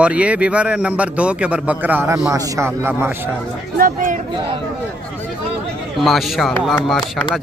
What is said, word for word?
और ये विवर नंबर दो के ऊपर बकरा आ रहा है माशाल्लाह माशाल्लाह माशाल्लाह माशाल्लाह।